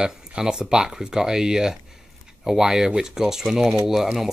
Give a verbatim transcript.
and off the back we've got a uh, a wire which goes to a normal uh, a normal